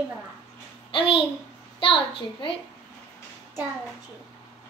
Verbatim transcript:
I mean, Dollar Tree, right? Dollar Tree.